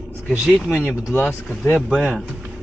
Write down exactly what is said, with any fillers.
Скажіть мені, будь ласка, де Б?